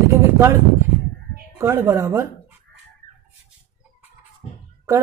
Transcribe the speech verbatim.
लिखेंगे कण कण बराबर